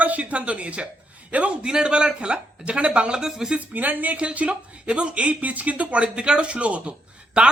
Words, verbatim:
সিদ্ধান্ত নিয়েছে। এবং দিনের বেলার খেলা, যেখানে বাংলাদেশ বেশি স্পিনার নিয়ে খেলছিল এবং এই পিচ কিন্তু পরের দিকে আরো স্লো হতো।